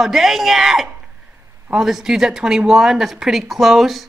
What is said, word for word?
Oh, dang it! Oh, this dude's at twenty-one. That's pretty close.